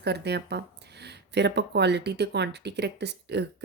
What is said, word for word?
ਕਰਦੇ ਹਾਂ ਆਪਾਂ। ਫਿਰ ਆਪਾਂ ਕੁਆਲਿਟੀ ਅਤੇ ਕੁਆਂਟਿਟੀ ਕਰੈਕਟ